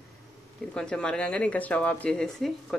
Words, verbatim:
ఇది కొంచెం మరగంగానే ఇంకా స్టవ్ ఆఫ్ చేసేసి